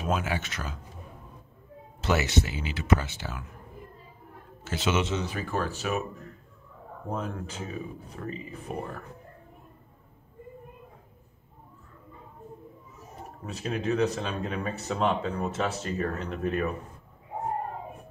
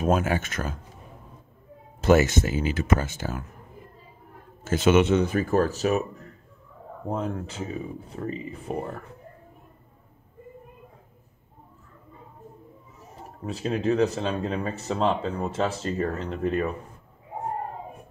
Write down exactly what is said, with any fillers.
one extra place that you need to press down. Okay, so those are the three chords. So one, two, three, four. I'm just going to do this and I'm going to mix them up and we'll test you here in the video.